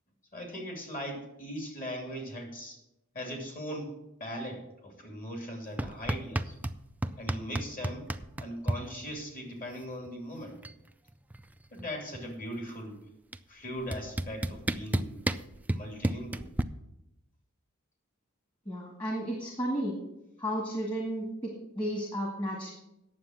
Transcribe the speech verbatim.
So I think it's like each language has has its own palette of emotions and ideas, and you mix them unconsciously depending on the moment. So that's such a beautiful, fluid aspect of being multilingual. Yeah, and it's funny how children pick these up naturally.